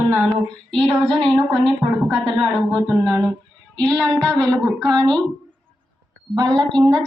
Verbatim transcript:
ఈ రోజు నేను కొన్ని పొడుపు కథలు అడగబోతున్నాను. ఇల్లంతా వెలుగు కానీ బల్ల కింద